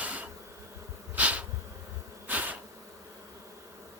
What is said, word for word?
(no speech)